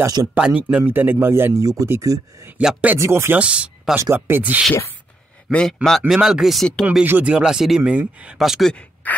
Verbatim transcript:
situation panique dans mitan nèg Mariani yo côté que y a perdu confiance parce que a perdu chef. Mais ma, mais malgré c'est tombé jodi remplacer demain parce que